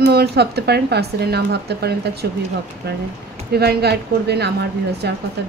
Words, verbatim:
Mobile ভাবতে পারেন, পার্সনের নাম ভাবতে পারেন, তার ছবি ভাবতে পারেন। ডিভাইন গাইড করবেন আমার ভিউয়ার্স যার কথা